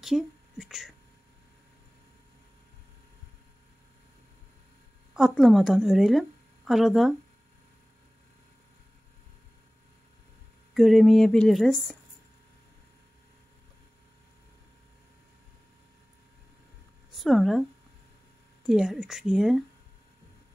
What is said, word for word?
iki, üç. Atlamadan örelim. Arada göremeyebiliriz. Sonra diğer üçlüye